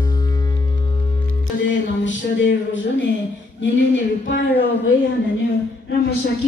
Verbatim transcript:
Ramashade Rojone, Nene Viparo, Vayana, Ramashaki.